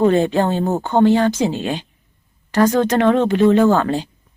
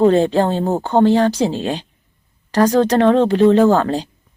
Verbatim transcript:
ပို့တဲ့ပြောင်းရင်မှုခေါ်မရဖြစ်နေတယ်။ဒါဆိုကျွန်တော်တို့ဘယ်လိုလုပ်ရမလဲ